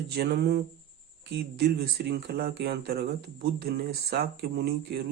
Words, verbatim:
जन्मों की दीर्घ श्रृंखला के अंतर्गत बुद्ध ने शाक्य मुनि के